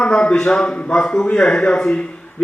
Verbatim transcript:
ਦਾ ਵਿਸ਼ਾ ਵਸਤੂ ਵੀ ਇਹੋ ਜਿਹਾ ਸੀ